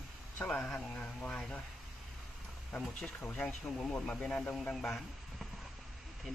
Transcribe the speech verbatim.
chắc là hàng ngoài thôi, và một chiếc khẩu trang chín không bốn một mà bên An Đông đang bán.